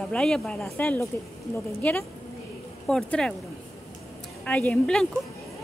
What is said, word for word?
La playa para hacer lo que, lo que quieras por tres euros. Hay en blanco